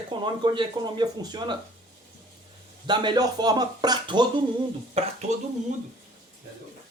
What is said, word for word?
econômica, onde a economia funciona da melhor forma para todo mundo, para todo mundo. Entendeu?